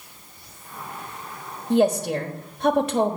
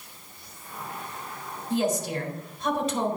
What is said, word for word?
Yes, dear. Papa told